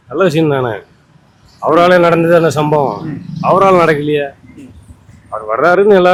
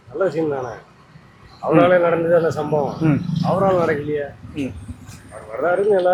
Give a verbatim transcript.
நல்ல விஷயம் தானே. அவரால் நடந்தது அந்த சம்பவம், அவரால் நடக்கலையே. அவர் வர்றாருன்னு எல்லாரும்